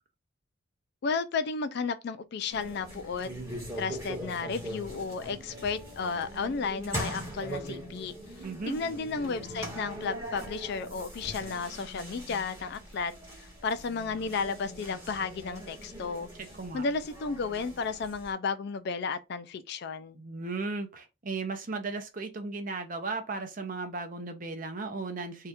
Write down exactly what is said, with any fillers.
Well, puwedeng maghanap ng opisyal na puod, trusted na review o expert ah, online na may aktuwal na C P. Mhm. Tingnan din ang website ng plug publisher o opisyal na social media ng aklat para sa mga nilalabas nilang bahagi ng teksto. Check ko nga. Madalas itong gawin para sa mga bagong nobela at nonfiction. Hmm, eh, mas madalas ko itong ginagawa para sa mga bagong nobela nga o non